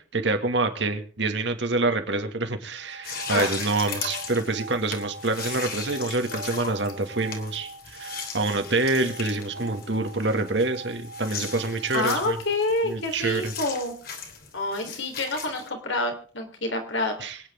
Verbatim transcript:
que queda como a que diez minutos de la represa, pero a veces no vamos. Pero pues sí, cuando hacemos planes en la represa, digamos ahorita en Semana Santa fuimos a un hotel, pues hicimos como un tour por la represa y también se pasó muy chévere. Ah, ok, muy qué chévere. Rico. Ay, sí, yo no conozco Prado, tengo que ir a Prado.